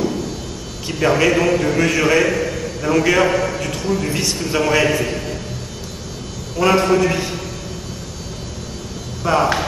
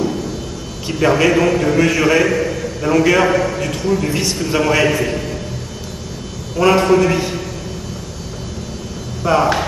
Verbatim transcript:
qui permet donc de mesurer la longueur du trou de vis que nous avons réalisé. On l'introduit par